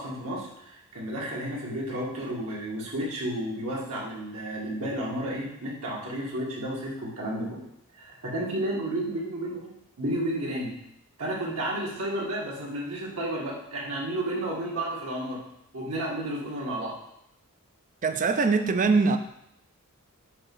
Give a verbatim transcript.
في مصر كان مدخل هنا في البيت راوتر و- وسويتش، وبيوزع لل- للباقي العماره ايه نت عن طريق السويتش ده وسلك والكلام ده كله. فكان في لان اوريدي بيني وبينه بيني وبين جيراني. فانا كنت عامل السايبر ده، بس ما بننزلش السايبر بقى، احنا عاملينه بيننا وبين بعض في العماره، وبنلعب ميدل اوف اونر مع بعض. كان ساعتها النت مان